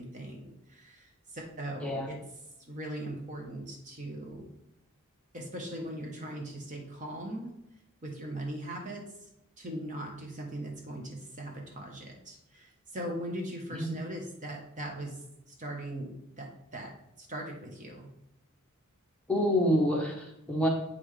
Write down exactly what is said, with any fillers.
thing. So yeah. it's really important to, especially when you're trying to stay calm with your money habits, to not do something that's going to sabotage it. So when did you first mm-hmm. notice that that was starting, that that started with you? Ooh, what